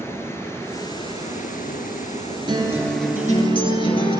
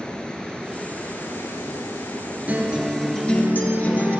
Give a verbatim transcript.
(no speech)